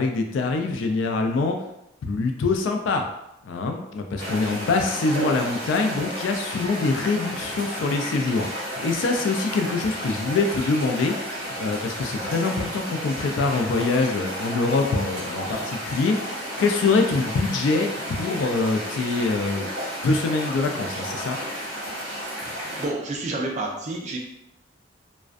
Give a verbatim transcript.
avec des tarifs généralement plutôt sympas, hein, parce qu'on est en basse saison à la montagne, donc il y a souvent des réductions sur les séjours. Et ça, c'est aussi quelque chose que je voulais te demander, euh, parce que c'est très important quand on prépare un voyage en Europe en, en particulier. Quel serait ton budget pour euh, tes euh, deux semaines de vacances, c'est ça? Bon, je ne suis jamais parti.